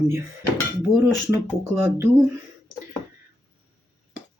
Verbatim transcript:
Борошно покладу